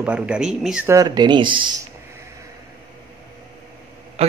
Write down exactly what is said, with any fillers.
baru dari mister Dennis.